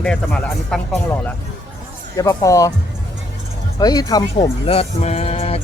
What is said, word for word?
แม่จะมาแล้วอันนี้ตั้งกล้องรอแล้วเดี๋ยวพอเฮ้ยทำผมเลิศมาก